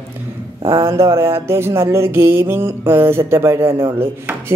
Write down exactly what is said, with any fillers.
എന്താ പറയുക, അത്യാവശ്യം നല്ലൊരു ഗെയിമിംഗ് സെറ്റപ്പായിട്ട് തന്നെ ഉള്ളു.